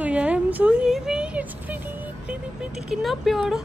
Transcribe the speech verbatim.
I'm so happy. It's pretty, pretty, pretty. कितना प्यारा